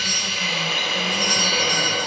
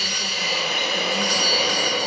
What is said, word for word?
(no speech)